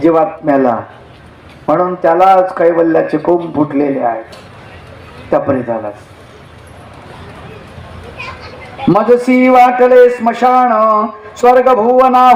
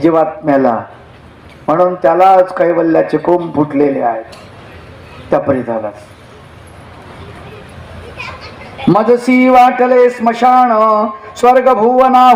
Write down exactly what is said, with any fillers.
जीवात्म्याला, म्हणून त्यालाच कैवल्याचे कोंब फुटलेले आहेत. त्या परिधालाच मजसी वाटले स्मशान स्वर्ग भुवना